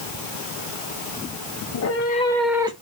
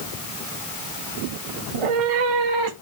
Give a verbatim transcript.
(no speech)